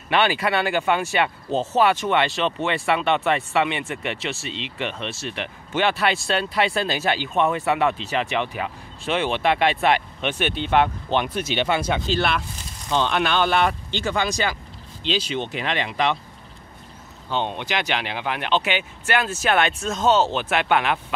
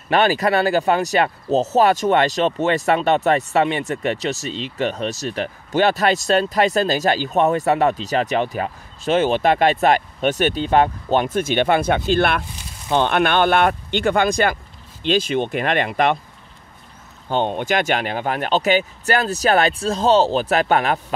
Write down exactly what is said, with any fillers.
然后你看到那个方向，我画出来的时候不会伤到在上面这个，就是一个合适的，不要太深，太深等一下一画会伤到底下胶条，所以我大概在合适的地方往自己的方向一拉，哦啊，然后拉一个方向，也许我给它两刀，哦，我这样讲两个方向 ，OK， 这样子下来之后，我再把它